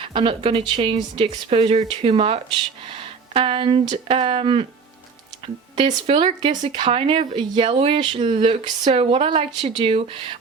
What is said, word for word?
I'm not going to change the exposure too much. And um, this filler gives a kind of yellowish look, so what I like to do